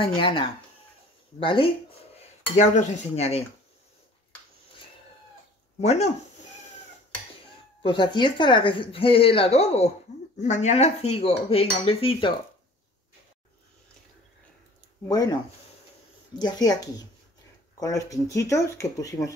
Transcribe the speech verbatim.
mañana, ¿vale? Ya os los enseñaré. Bueno, pues aquí está la, el adobo. Mañana sigo. Venga, un besito. Bueno, ya estoy aquí con los pinchitos que pusimos